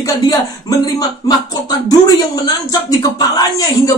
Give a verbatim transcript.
Ketika dia menerima mahkota duri yang menancap di kepalanya hingga